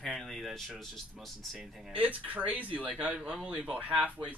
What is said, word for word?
apparently that show is just the most insane thing ever. It's crazy. Like, I'm, I'm only about halfway